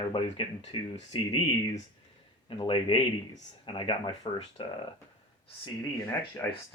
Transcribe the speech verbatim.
Everybody's getting to C Ds in the late eighties, and I got my first uh, C D, and actually I still